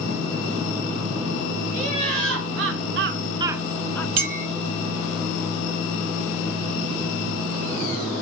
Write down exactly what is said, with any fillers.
(no speech)